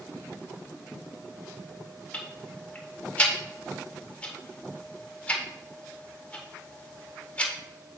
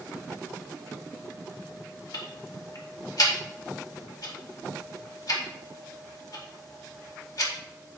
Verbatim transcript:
(no speech)